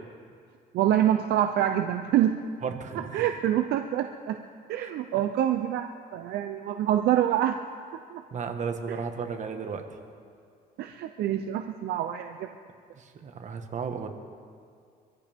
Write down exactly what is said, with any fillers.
والله مامتي طالعة رفيعة جدًا برضه. في المسلسل هو كوميدي بحت يعني هُم بيهزروا بقى. لأ أنا لازمًا أروح أتفرّج عليه دلوقتي. ماشي روح اسمعه هيعجبك. ماشي هاروح أسمعه وأبقى أقول لك.